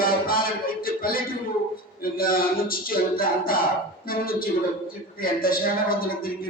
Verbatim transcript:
పల్లెటూరు నుంచి అంతా నుంచి కూడా ఎంత శానా మందిని తిరిగి